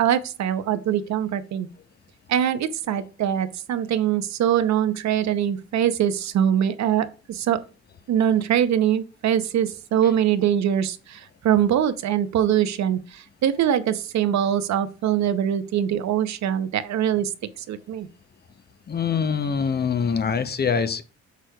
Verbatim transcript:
a lifestyle oddly comforting. And it's sad that something so non-threatening faces so many, uh, so non-threatening faces so many dangers from boats and pollution. They feel like a symbols of vulnerability in the ocean that really sticks with me. Mm, I see, I see.